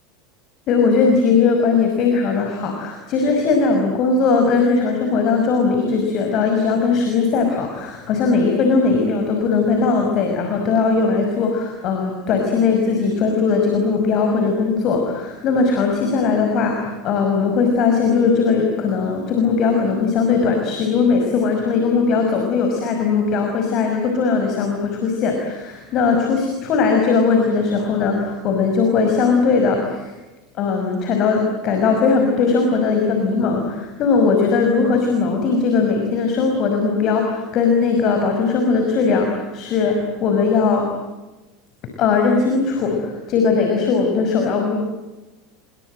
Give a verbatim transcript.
对，我觉得你提这个观点非常的好。其实现在我们工作跟日常生活当中，我们一直觉得一直要跟时间赛跑，好像每一分钟每一秒都不能被浪费，然后都要用来做呃短期内自己专注的这个目标或者工作。那么长期下来的话，呃，我们会发现就是这个可能这个目标可能会相对短视，因为每次完成了一个目标，总会有下一个目标或下一个更重要的项目会出现。那出出来的这个问题的时候呢，我们就会相对的。嗯，产到感到非常对生活的一个迷茫。那么，我觉得如何去锚定这个每天的生活的目标，跟那个保证生活的质量，是我们要呃认清楚这个哪个是我们的首要目